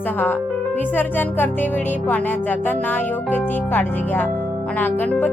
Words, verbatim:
सहा विसर्जन करतेवेळी पाण्यात जाताना योग्य ती काळजी घ्या. म्हणा गणपती